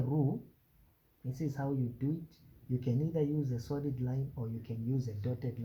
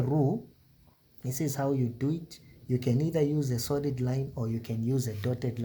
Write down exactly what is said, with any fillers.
rule. This is how you do it. You can either use a solid line or you can use a dotted line.